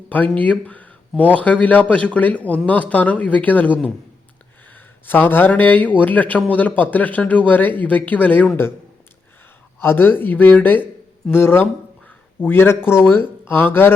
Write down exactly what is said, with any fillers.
ഭംഗിയും മോഹവില പശുക്കളിൽ ഒന്നാം സ്ഥാനം ഇവയ്ക്ക് നൽകുന്നു. സാധാരണയായി ഒരു ലക്ഷം മുതൽ പത്ത് ലക്ഷം രൂപ വരെ ഇവയ്ക്ക് വിലയുണ്ട്. അത് ഇവയുടെ നിറം, ഉയരക്കുറവ്, ആകാരം